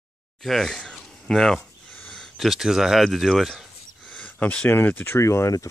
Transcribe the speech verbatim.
Okay, now, just because I had to do it, I'm standing at the tree line at the